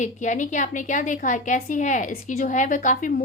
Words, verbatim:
यानी कि आपने क्या देखा, कैसी है, इसकी जो है वह काफी